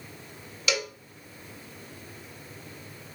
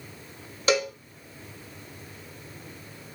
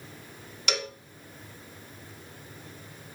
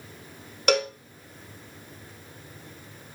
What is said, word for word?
(no speech)